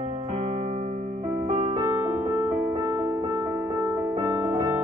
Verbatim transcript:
(no speech)